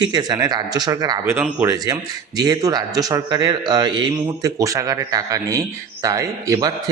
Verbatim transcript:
অ্যাপ্লিকেশানে রাজ্য সরকার আবেদন করেছে, যেহেতু রাজ্য সরকারের এই মুহূর্তে কোষাগারে টাকা নেই, তাই এবার